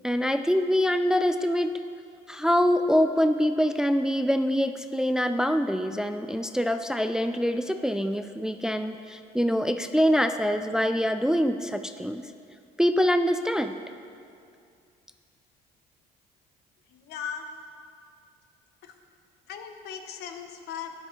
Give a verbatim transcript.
And I think we underestimate how open people can be when we explain our boundaries, and instead of silently disappearing, if we can, you know, explain ourselves why we are doing such things, people understand. Yeah, and it makes sense, but